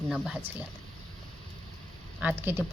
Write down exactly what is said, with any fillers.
न भाजल्यात. आत किती